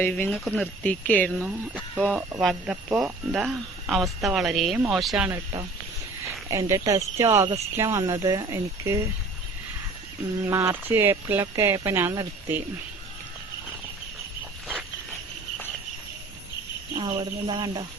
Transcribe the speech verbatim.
ഡ്രൈവിങ്ങൊക്കെ നിർത്തിയിരിക്കുകയായിരുന്നു. ഇപ്പോൾ വന്നപ്പോൾ എന്താ അവസ്ഥ വളരെ മോശമാണ് കേട്ടോ. എൻ്റെ ടെസ്റ്റ് ഓഗസ്റ്റിലാണ് വന്നത്. എനിക്ക് മാർച്ച് ഏപ്രിലൊക്കെ ആയപ്പോൾ ഞാൻ നിർത്തി. അവിടെ നിന്ന് കണ്ടോ